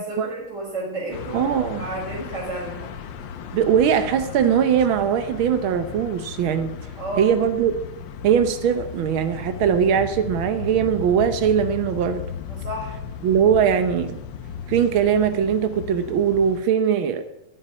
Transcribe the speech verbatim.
صور وصدقت اه. وبعدين خزنها. ب- وهي حاسه ان هو هي مع واحد هي ما تعرفوش يعني. هي اه، برضو هي مش تبقى يعني، حتى لو هي عاشت معاه هي من جواها شايله منه برضو. ما صح. اللي هو يعني فين كلامك اللي انت كنت بتقوله، فين